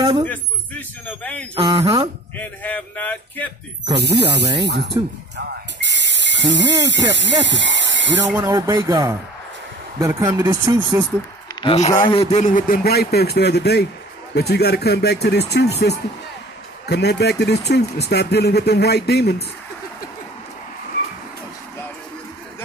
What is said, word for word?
the disposition of angels uh-huh. and have not kept it. Because we are the angels too. See, we ain't kept nothing. We don't want to obey God. Better come to this truth, sister. You was out here dealing with them white folks the other day. But you got to come back to this truth, sister. Come on back to this truth and stop dealing with them white demons.